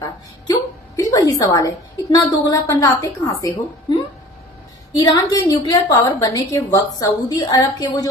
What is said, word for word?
क्यों? फिर वही सवाल है, इतना दोगलापन लाते कहाँ से हो? हम्म ईरान के न्यूक्लियर पावर बनने के वक्त सऊदी अरब के वो जो